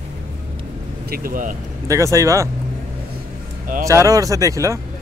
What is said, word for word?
ठीक बा देखो सही बा चारों ओर से देख लो।